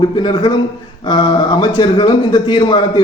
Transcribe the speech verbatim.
உறுப்பினர்களும் அமைச்சர்களும் இந்த தீர்மானத்தை